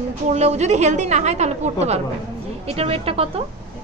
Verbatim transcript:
পড়লেও যদি হেলদি না হয় তাহলে পড়তে পারবে। এটার ওয়েটটা কত?